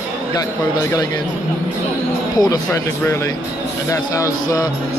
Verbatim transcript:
Gakpo, they're getting in poor defending really, and that's how uh,